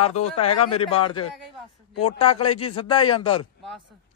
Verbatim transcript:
ਯਾਰ ਦੋਸਤ ਹੈਗਾ ਮੇਰੇ ਬਾੜ ਚ ਪੋਟਾ ਕਲੇਜੀ ਸਿੱਧਾ ਹੀ ਅੰਦਰ ਬਸ